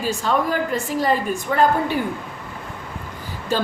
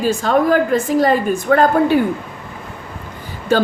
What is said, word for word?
this, how you are dressing like this, what happened to you? The